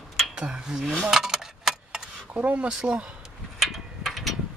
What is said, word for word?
Так, знімаю коромисло.